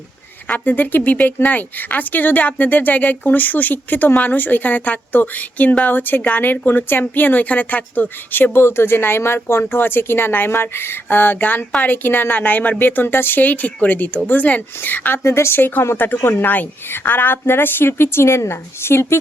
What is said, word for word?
আপনাদের কি বিবেক নাই? আজকে যদি আপনাদের জায়গায় কোনো সুশিক্ষিত মানুষ ওইখানে থাকতো, কিংবা হচ্ছে গানের কোনো চ্যাম্পিয়ন ওইখানে থাকতো, সে বলতো যে নাইমার কণ্ঠ আছে কিনা, নাইমার গান পারে কিনা, না নাইমার বেতনটা সেই ঠিক করে দিত, বুঝলেন? আপনাদের সেই ক্ষমতাটুকু নাই। আর আপনারা শিল্পী চিনেন না, শিল্পী